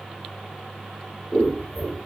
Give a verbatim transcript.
(no speech)